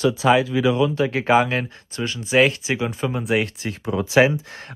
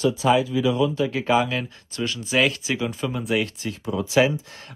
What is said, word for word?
zurzeit wieder runtergegangen, zwischen sechzig und fünfundsechzig Prozent.